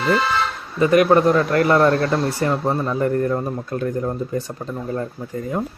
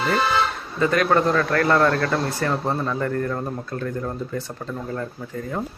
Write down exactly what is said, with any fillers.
இந்த திரைப்படத்தோட ட்ரெய்லராக இருக்கட்டும், இசையமைப்பு வந்து நல்ல ரீதியில் வந்து மக்கள் ரீதியில் வந்து பேசப்பட்டன்னு உங்க எல்லாருக்குமே தெரியும்.